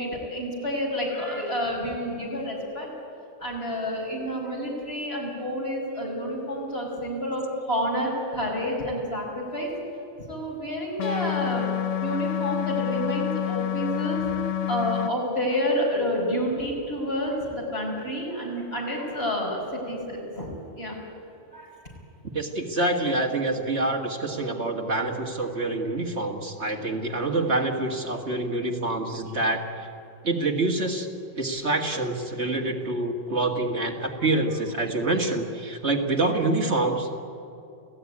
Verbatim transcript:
It inspire like uh, uh, give, give a respect. And uh, in our military and police, uh, uniforms are symbol of honor, courage, and sacrifice. So wearing the uniform that reminds officers uh, of their uh, duty towards the country and, and its uh, citizens. Yeah. Yes, exactly. I think as we are discussing about the benefits of wearing uniforms, I think the another benefits of wearing uniforms is that it reduces distractions related to clothing and appearances, as you mentioned. Like without uniforms,